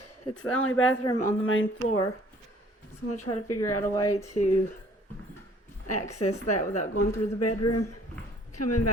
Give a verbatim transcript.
It's the only bathroom on the main floor, so I'm going to try to figure out a way to access that without going through the bedroom. Coming back